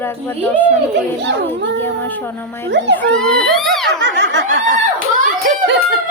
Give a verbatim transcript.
একবার দর্শন করে নাও। এদিকে আমার সোনা মায়ের দুষ্টুমি।